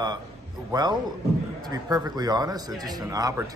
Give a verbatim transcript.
Uh, well, to be perfectly honest, it's just an opportunity.